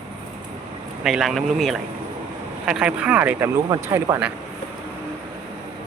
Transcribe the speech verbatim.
ในรังนั้นไม่รู้มีอะไรคล้ายๆผ้าเลยแต่ไม่รู้ว่ามันใช่หรือเปล่านะ